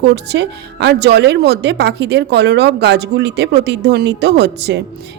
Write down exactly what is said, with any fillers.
করছে আর জলের মধ্যে পাখিদের কলরব গাছগুলিতে প্রতিধ্বনিত হচ্ছে।